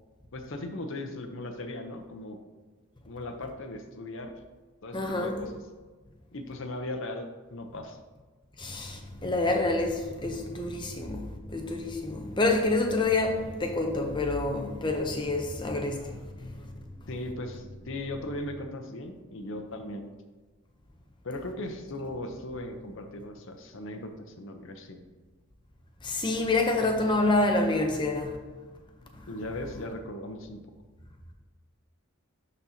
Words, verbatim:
Pues así como tú dices, como la teoría, ¿no? Como, como la parte de estudiar todo ese tipo de Ajá. cosas. Y pues en la vida real no pasa. En la vida real es, es durísimo, es durísimo. Pero si quieres otro día te cuento, pero, pero sí es agreste. Sí, pues sí, otro día me cuentas bien y yo también. Pero creo que estuvo, estuvo en compartir nuestras anécdotas en la universidad. Sí, mira que hace rato no hablaba de la universidad. Y ya ves, ya recordamos un poco.